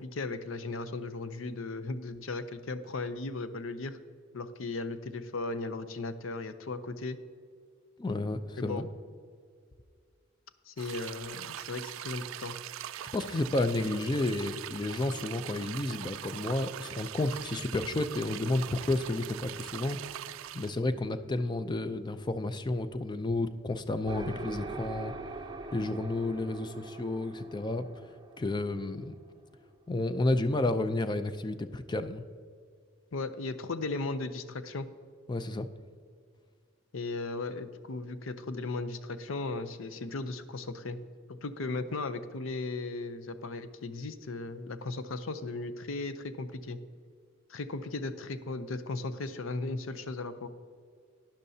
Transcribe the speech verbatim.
compliqué avec la génération d'aujourd'hui de, de dire à quelqu'un prends un livre et va le lire, alors qu'il y a le téléphone, il y a l'ordinateur, il y a tout à côté. Ouais, ouais, Mais c'est vrai. bon, c'est euh, c'est vrai que c'est très important. Je pense que c'est pas à négliger et les gens souvent quand ils lisent, bah, comme moi, se rendent compte que c'est super chouette et on se demande pourquoi est-ce que je ne fais pas plus souvent. Mais c'est vrai qu'on a tellement de- d'informations autour de nous constamment avec les écrans, les journaux, les réseaux sociaux, et cetera, que euh, on, on a du mal à revenir à une activité plus calme. Ouais, il y a trop d'éléments de distraction. Ouais, c'est ça. Et euh, ouais, du coup, vu qu'il y a trop d'éléments de distraction, euh, c'est c'est dur de se concentrer. Surtout que maintenant, avec tous les appareils qui existent, euh, la concentration, c'est devenu très, très compliqué. Très compliqué d'être très co- d'être concentré sur un- une seule chose à la fois.